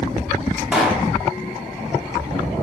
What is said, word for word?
(no speech)